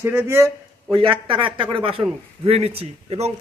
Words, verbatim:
ছেড়ে দিয়ে ওই এক টাকা একটা করে বাসন ধুয়ে নিচ্ছি এবং